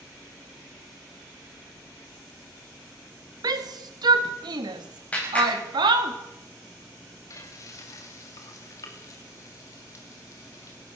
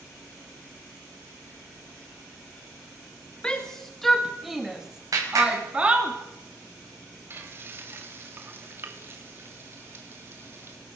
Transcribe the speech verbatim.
Mister Penis, I found